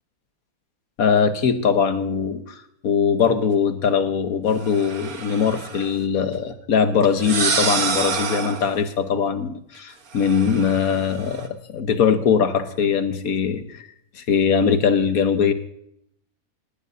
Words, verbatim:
أكيد طبعا و... وبرضه انت لو وبرضه نيمار في ال- لاعب برازيلي، وطبعا البرازيل زي ما انت عارفها طبعا من آه، بتوع الكورة حرفيا في في أمريكا الجنوبية.